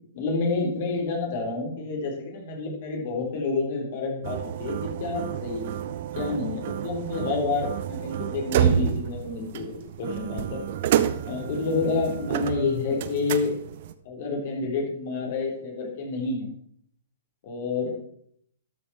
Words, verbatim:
मतलब मैं इसमें ये जानना चाह रहा हूँ कि जैसे कि ना मतलब मेरी बहुत से लोगों से इस बारे में बात होती है कि क्या सही है क्या नहीं है, मतलब मुझे हर बार कहीं एक नई चीज़ सीखने को मिलती है क्वेश्चन का आंसर। कुछ लोगों का मानना ये है कि अगर कैंडिडेट हमारे फेवर के नहीं है और